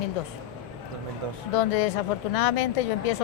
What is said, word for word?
dos mil dos. Donde desafortunadamente yo empiezo